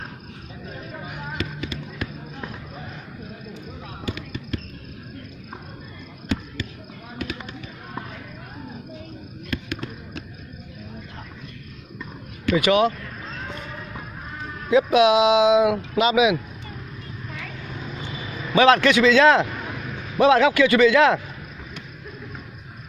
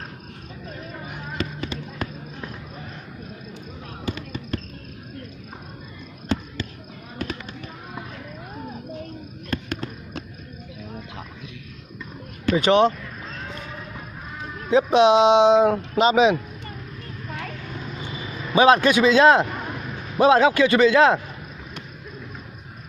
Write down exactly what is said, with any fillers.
Để cho tiếp uh, Nam lên. Mấy bạn kia chuẩn bị nhá. Mấy bạn góc kia chuẩn bị nhá.